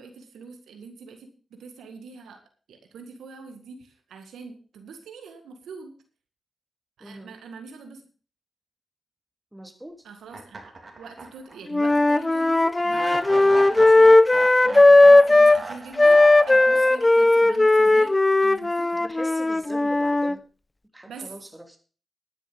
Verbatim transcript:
بقيه الفلوس اللي انت بقيتي بتسعي ليها اربعة وعشرين hours دي علشان تتبسطي بيها المفروض. انا مهم. ما عنديش وقت اتبسط. مظبوط. انا خلاص أنا وقت التوت يعني الوقت بتاعي بحس بالذنب بعدها حتى بس لو صرفت.